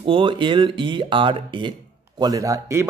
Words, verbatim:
ও এল ই আর এ cholera এই